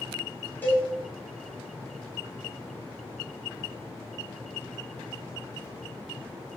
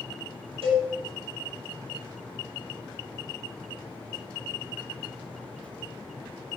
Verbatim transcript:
(no speech)